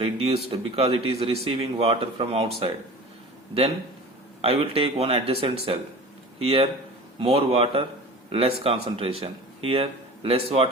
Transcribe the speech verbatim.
reduced because it is receiving water from outside. Then I will take one adjacent cell. Here more water, less concentration. Here less water,